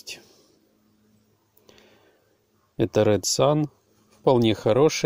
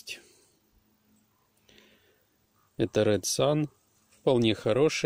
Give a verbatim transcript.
Это Red Sun. Вполне хороший.